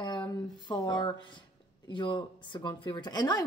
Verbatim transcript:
um, for your second favourite. And I